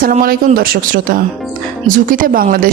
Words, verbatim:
আসসালামু আলাইকুম দর্শক শ্রোতা, ঝুঁকিতে বাংলাদেশ